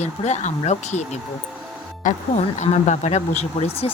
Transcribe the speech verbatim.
এরপরে আমরাও খেয়ে নেব। এখন আমার বাবারা বসে পড়েছে